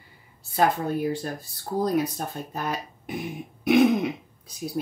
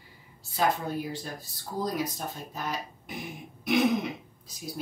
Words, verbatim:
several years of schooling and stuff like that, excuse me,